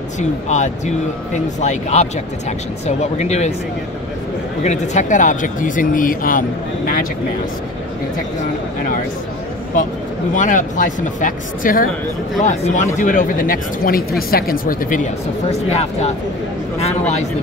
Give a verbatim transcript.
to uh, do things like object detection. So what we're going to do is we're going to detect that object using the um, magic mask. We're going to detect it on, on ours, but we want to apply some effects to her, but we want to do it over the next twenty-three seconds worth of video. So first we have to analyze the